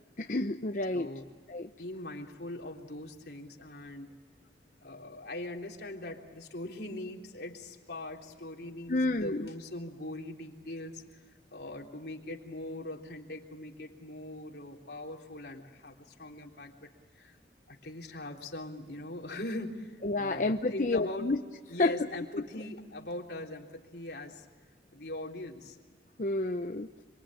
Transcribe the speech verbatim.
Right, So right. being mindful of those things, and uh, I understand that the story needs its part. Story needs the Hmm. gruesome, gory details uh, to make it more authentic, to make it more uh, powerful and have a strong impact. But at least have some, you know, Yeah, uh, think empathy at about, least. yes, empathy about us, empathy as the audience. Hmm.